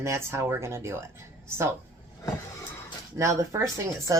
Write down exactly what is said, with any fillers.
And that's how we're going to do it. So now the first thing it says